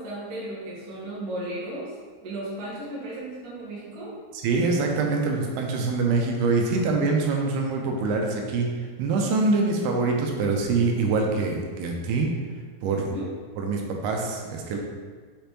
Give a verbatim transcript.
bastante lo que son los boleros. Y los panchos me parece que son de México. Sí, exactamente, los panchos son de México y sí, también son, son muy populares aquí. No son de mis favoritos, pero sí, igual que, que a ti, por, Ujú. por mis papás, es que